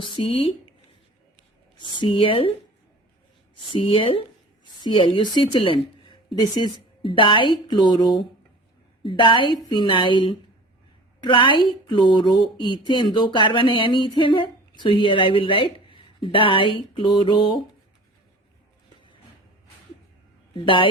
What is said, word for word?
C, Cl, Cl, Cl. You see children, this is dichloro, diphenyl, trichloroethane. दो carbon है यानी ethane है. So here I will write dichloro, di